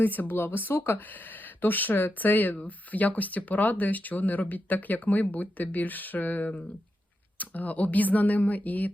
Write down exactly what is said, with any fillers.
Різниця була висока, тож це в якості поради, що не робіть так, як ми, будьте більш обізнаними і